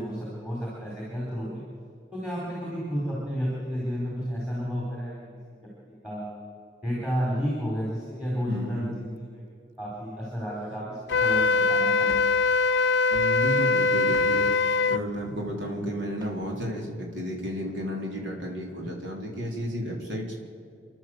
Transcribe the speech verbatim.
हो सक हो सकता है ऐसे कह ज़रूर नहीं। तो क्या आपने कभी खुद अपने व्यक्तिगत जीवन में कुछ ऐसा अनुभव करा है कि किसी व्यक्ति का डेटा लीक हो गया जिससे क्या रोज़मर्रा की ज़िंदगी पे काफ़ी असर आ गया? तो आप इसमें थोड़ा कुछ बताना चाहेंगे? उम, बिल्कुल, बिल्कुल देखिए अ, मैं आपको बताऊँ कि मैंने ना बहुत सारे ऐसे व्यक्ति देखे हैं जिनके ना निजी डाटा लीक हो जाते हैं और देखिए ऐसी-ऐसी वेबसाइट्स